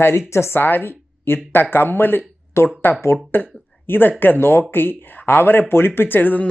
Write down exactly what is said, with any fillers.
ധരിച്ച സാരി, ഇട്ട കമ്മൽ, തൊട്ട പൊട്ട്, ഇതൊക്കെ നോക്കി അവരെ പൊലിപ്പിച്ചെഴുതുന്ന